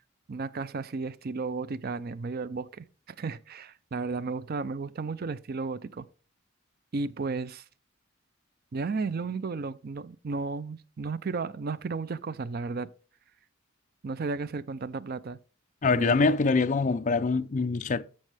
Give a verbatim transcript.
Una casa así estilo gótica en el medio del bosque. La verdad me gusta, me gusta mucho el estilo gótico. Y pues ya es lo único que lo- no, no, no aspiro a, no aspiro a muchas cosas, la verdad. No sabía qué hacer con tanta plata. A ver, yo también aspiraría como a comprar un, un chat.